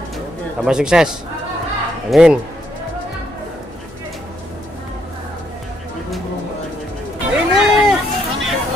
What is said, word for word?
Tambah sukses. Amin. Ini